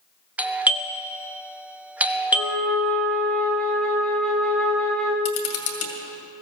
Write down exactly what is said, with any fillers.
(no speech)